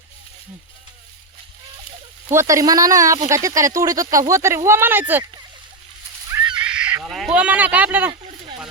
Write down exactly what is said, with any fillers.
हो तरी म्हणा ना, आपण काय तिथं काय तोडीत का? हो तरी हो म्हणायचं, हो म्हणा का आपल्याला.